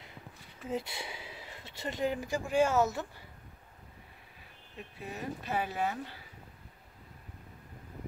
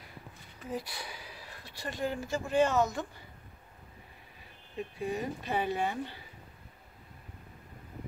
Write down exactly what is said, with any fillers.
Evet, fıtırlarımı da buraya aldım. Bakın perlem.